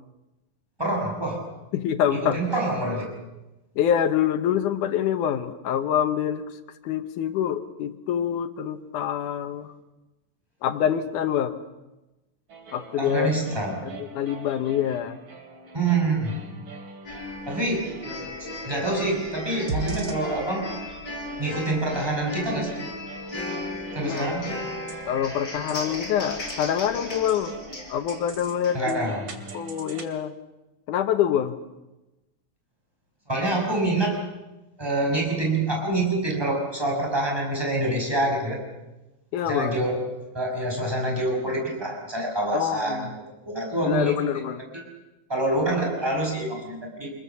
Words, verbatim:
Perang, wah Iya itu bang. centang apalagi. Iya dulu dulu sempat ini bang. Aku ambil skripsiku itu tentang Afghanistan bang. Waktu dia Afghanistan. Taliban iya. Hmm. Tapi nggak tahu sih. Tapi maksudnya kalau abang ngikutin pertahanan kita nggak sih sampai sekarang? Kalau pertahanan kita kadang-kadang tuh bang. Aku kadang melihat. Kadang. Oh iya. Kenapa tuh bang? Soalnya aku minat uh, ngikutin, aku ngikutin kalau soal pertahanan misalnya Indonesia gitu ya. Iya bang. Geo, uh, ya suasana geopolitik lah, misalnya kawasan. Oh. Bukan tuh benar, benar, benar. Kalau lu kan nggak terlalu sih maksudnya, tapi